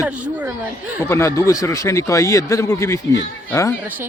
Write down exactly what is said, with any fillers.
Bonjour, man. Op een doel is er geen kan hier. Dat heb ik ook niet meer. Hè?